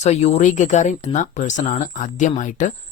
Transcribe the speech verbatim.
so Yuri Gagarin എന്ന person ആണ് ആദ്യമായിട്ട്